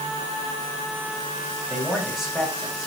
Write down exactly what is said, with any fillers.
They weren't expectant.